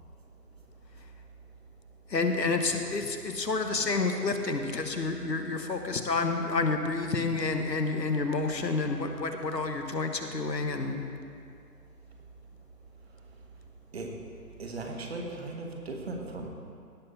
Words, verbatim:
And, and it's, it's, it's sort of the same with lifting, because you're, you're, you're focused on, on your breathing and, and, and your motion and what, what, what all your joints are doing. And it is actually kind of different from